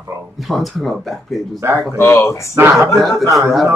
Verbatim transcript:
Bro. No, I'm talking about Backpage. Was Backpage. Oh, nah, nah, nah,